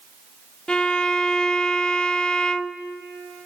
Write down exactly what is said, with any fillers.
(no speech)